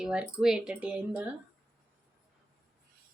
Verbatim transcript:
work ఎట్టటి అయిందో